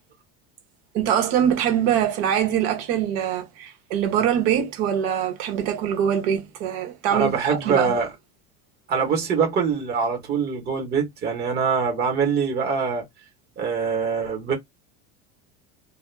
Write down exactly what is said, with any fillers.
انت اصلا بتحب في العادي الاكل ال- اللي بره البيت ولا بتحب تاكل جوه البيت، آه، انا تعمل بحب اكل بقى؟ انا بصي باكل على طول جوه البيت، يعني انا بعمل لي بقى آه، بيض